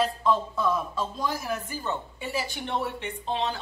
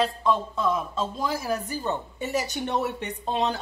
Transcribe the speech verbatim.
a, a, a one and a zero. It lets you know if it's on